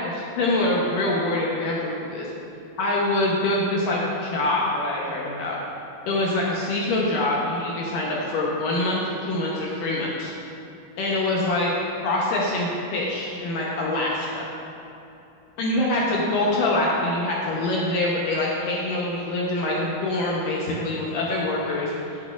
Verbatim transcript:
similar real world example to this. I would go to this like job that I heard about. It was like a seasonal job. You either signed up for one month, two months, or three months. And it was like processing fish in like Alaska. And you had to go to Alaska, you had to live there, but they like paid you, you lived in like a dorm basically with other workers.